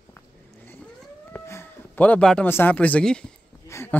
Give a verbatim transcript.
पर बाटोमा साँप रहेछ कि